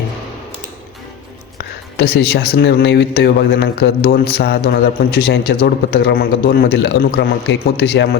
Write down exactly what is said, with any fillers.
तसेच शासन निर्णय वित्त विभाग दिनांक दोन सहा दोन हजार पंचवीस यांच्या जोडपत्र क्रमांक दोन मधील अनुक्रमांक एकोणतीस यामध्ये